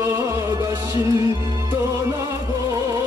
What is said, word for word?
떠나고